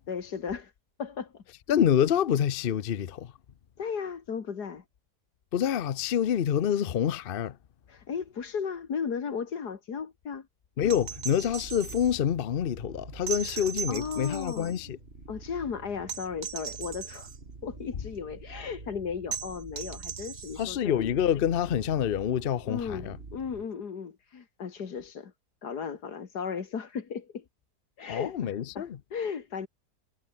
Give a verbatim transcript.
对，是的。那哪吒不在《西游记》里头啊？在呀，怎么不在？不在啊，《西游记》里头那个是红孩儿。哎，不是吗？没有哪吒，我记得好像提到过呀。没有，哪吒是《封神榜》里头的，他跟《西游记》没、哦、没太大关系。哦，这样吗？哎呀 ，sorry sorry， 我的错，我一直以为它里面有，哦，没有，还真是。他是有一个跟他很像的人物叫红孩儿。嗯嗯嗯嗯，啊，确实是搞乱了，搞乱 ，sorry sorry。哦，没事。反